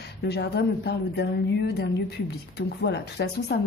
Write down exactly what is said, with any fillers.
Le jardin me parle d'un lieu, d'un lieu public. Donc voilà, de toute façon, ça me